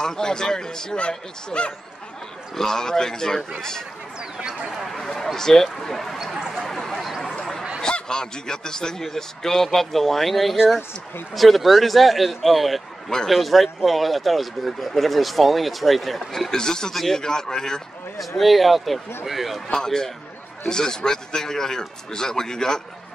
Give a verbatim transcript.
A lot of things oh, there like it this. Is. You're right. It's there. A lot of right things there. Like this. Is it? Han, did you get this thing? You just go above the line right here. See where the bird is at? It, oh, it, where? It was right. Well, I thought it was a bird, but whatever is falling, it's right there. Is this the thing you got right here? It's way out there. Way out there. Hans, yeah. Is this right the thing I got here? Is that what you got?